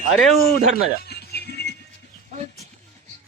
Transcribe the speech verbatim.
अरे वो उधर ना जा।